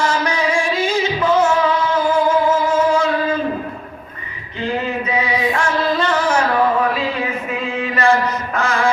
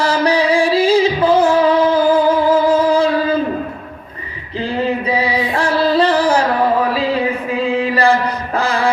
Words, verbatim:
কি যে আল্লাহর ওলি ছিলেন।